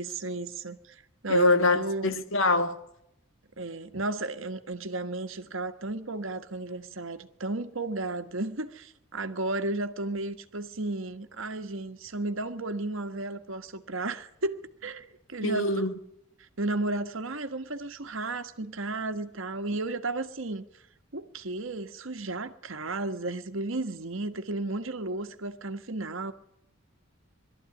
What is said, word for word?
Isso, isso. Não, Tem um eu horário lembro. especial. É, nossa, an- antigamente eu ficava tão empolgado com o aniversário, tão empolgada. Agora eu já tô meio tipo assim, ai gente, só me dá um bolinho, uma vela pra eu assoprar, que eu já tô. Sim. Meu namorado falou, ai, vamos fazer um churrasco em casa e tal. E eu já tava assim, o quê? Sujar a casa, receber visita, aquele monte de louça que vai ficar no final.